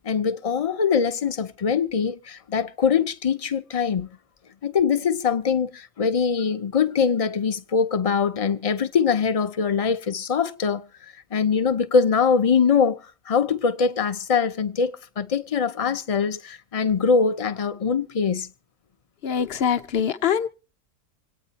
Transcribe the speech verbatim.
And with all the lessons of twenty that couldn't teach you time. I think this is something very good thing that we spoke about, and everything ahead of your life is softer. And you know, because now we know how to protect ourselves and take uh, take care of ourselves and growth at our own pace. Yeah, exactly. And